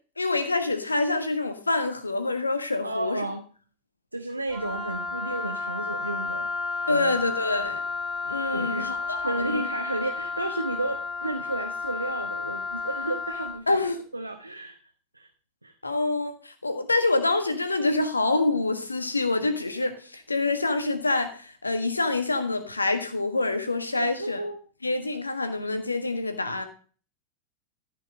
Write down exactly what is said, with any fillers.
因为我一开始猜像是那种饭盒或者说水壶是哦，就是那种很固定的场所用的。对对对，嗯，好的好的，厉害，很厉害，当时你都认出来塑料的，我大部分是塑料。哦，我但是我当时真的就是毫无思绪，我就只是就是像是在，呃，一项一项地排除或者说筛选，接近看看能不能接近这个答案。